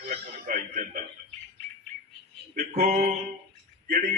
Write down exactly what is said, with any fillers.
ਲਖਮਤਾਈ ਦਿੰਦਾ। ਦੇਖੋ ਜਿਹੜੀ